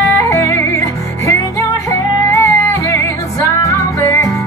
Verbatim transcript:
In your hands I'll be